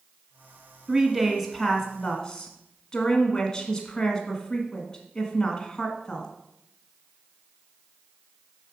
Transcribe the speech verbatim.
Three days passed thus, during which his prayers were frequent, if not heartfelt.